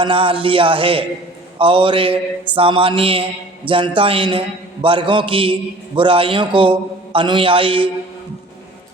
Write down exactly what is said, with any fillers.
बना लिया है और सामान्य जनता इन वर्गों की बुराइयों को अनुयायी